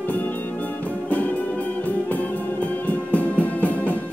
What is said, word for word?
(no speech)